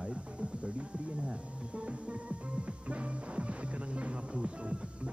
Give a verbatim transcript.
Height is thirty-three and a half. Kasi ka ng mga puso.